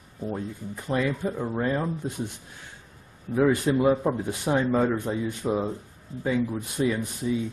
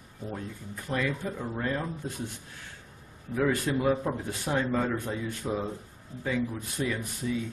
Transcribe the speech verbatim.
or you can clamp it around. This is very similar, probably the same motor as they use for Banggood C N C